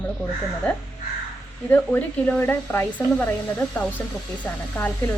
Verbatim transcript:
നമ്മൾ കൊടുക്കുന്നത്. ഇത് ഒരു കിലോയുടെ പ്രൈസ് എന്ന് പറയുന്നത് തൗസൻഡ് റുപ്പീസാണ്. കാൽ കിലോ